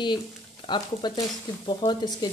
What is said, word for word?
आपको पता है इसके बहुत इसके